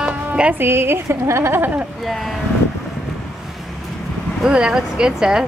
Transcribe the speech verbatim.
Kasih. Yeah. Ooh, that looks good, Seth.